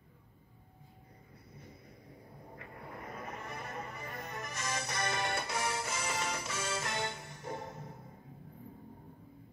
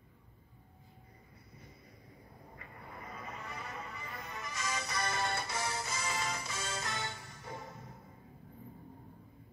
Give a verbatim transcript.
(no speech)